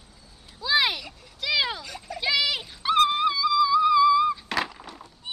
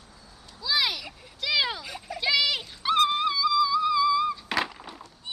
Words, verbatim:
One, two, three.